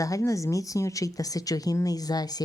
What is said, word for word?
загальнозміцнюючий та сечогінний засіб.